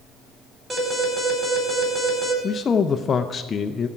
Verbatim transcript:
We sold the fox skin in